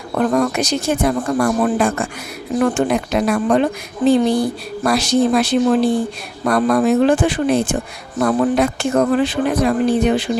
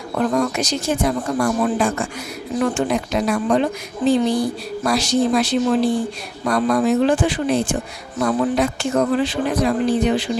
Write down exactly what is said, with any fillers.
ওর মা ওকে শিখিয়েছে আমাকে মামন ডাকা, নতুন একটা নাম বলো, মিমি, মাসি, মাসিমণি, মামাম, এগুলো তো শুনেইছো। মামন ডাক কি কখনো শুনেছো? আমি নিজেও শুনি।